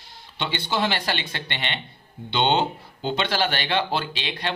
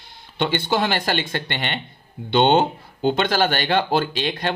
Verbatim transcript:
तो इसको हम ऐसा लिख सकते हैं, दो ऊपर चला जाएगा और एक है